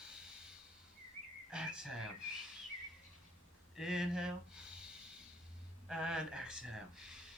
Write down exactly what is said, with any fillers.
Exhale. Inhale. And exhale.